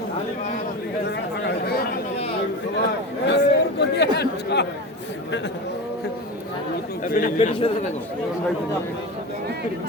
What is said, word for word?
বেটি সাথে থাকো।